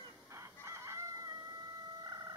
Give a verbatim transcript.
(no speech)